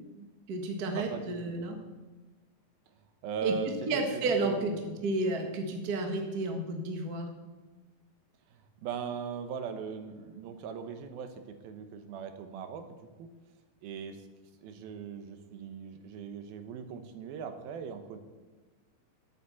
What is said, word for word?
Que tu Ah t'arrêtes, bah dis heu, là? Et Heu, qu'est-ce qui a c'était fait alors que tu t'es, heu, que tu t'es arrêté en Côte d'Ivoire? Ben, voilà, le donc à l'origine, ouais, c'était prévu que je m'arrête au Maroc, du coup et ce qui s je je suis j'ai j'ai voulu continuer après et en Côte